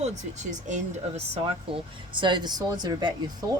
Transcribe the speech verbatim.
Swords, which is end of a cycle. So the swords are about your thoughts.